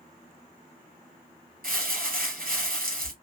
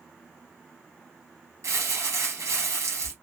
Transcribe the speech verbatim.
(no speech)